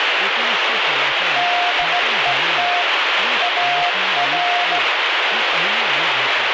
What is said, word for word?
एकोणीसशे सोळा साली स्थापन झालेली स्विस नॅशनल लीग ए ही पहिली लीग होती.